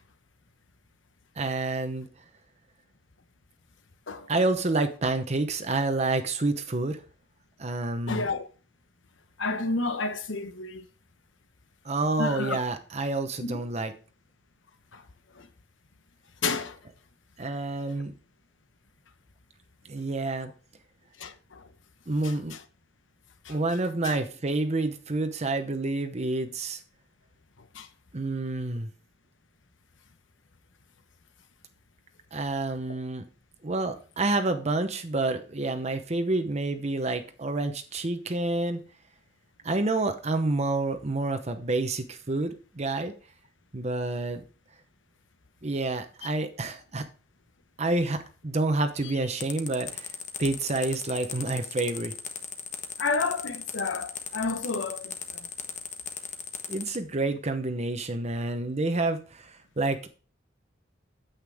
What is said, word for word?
And I also like pancakes. I like sweet food. Um, Yeah, I do not like savory. oh Uh-uh. yeah, I also don't like. And yeah, m- one of my favorite foods, I believe, it's mm, um. Well, I have a bunch, but yeah, my favorite may be like orange chicken. I know I'm more more of a basic food guy, but yeah, I I ha- don't have to be ashamed, but pizza is like my favorite. I love pizza. I also love pizza. It's a great combination, and they have like